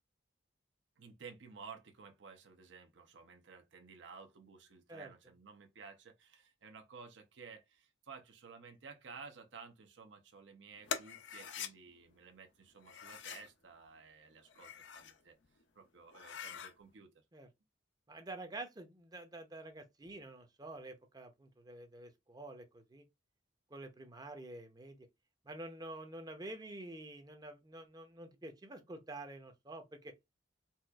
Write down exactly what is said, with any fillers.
In tempi morti, come può essere ad esempio, non so, mentre attendi l'autobus, il treno, cioè Certo. non mi piace. È una cosa che faccio solamente a casa, tanto insomma c'ho le mie cuffie, quindi me le metto insomma sulla testa e le ascolto tramite proprio, ehm, tramite il computer. Cer ma da ragazzo da da da ragazzino, non so, all'epoca appunto delle delle scuole così, scuole primarie, medie, ma non no non avevi non av no no non ti piaceva ascoltare, non so, perché